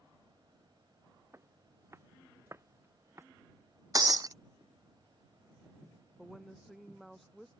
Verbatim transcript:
But when the Singing Mouse whispers